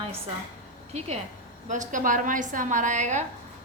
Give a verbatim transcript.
हिस्सा, ठीक है। बस का बारहवां हिस्सा हमारा आएगा